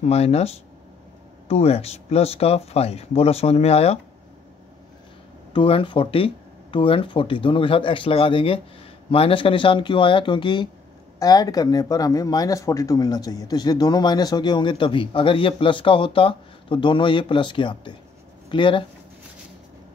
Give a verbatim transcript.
Minus two x plus का five. बोलो समझ में आया। To and forty, to and forty दोनों के साथ एक्स लगा देंगे। माइनस का निशान क्यों आया? क्योंकि ऐड करने पर हमें माइनस फोर्टी टू मिलना चाहिए, तो इसलिए दोनों माइनस हो गए होंगे तभी। अगर ये प्लस का होता तो दोनों ये प्लस के आते। क्लियर है।